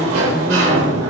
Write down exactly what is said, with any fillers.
(no speech)